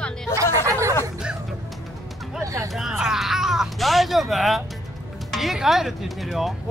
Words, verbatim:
ก่อนเลย大丈夫？家帰るって言ってるよ。